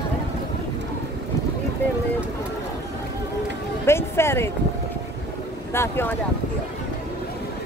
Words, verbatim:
Que beleza. Bem diferente. Dá aqui uma olhada aqui, ó.